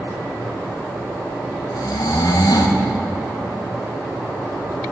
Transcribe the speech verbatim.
(no speech)